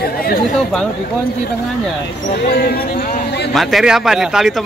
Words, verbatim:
Habis itu baru dikunci tengahnya. Materi apa? Ya. Di tali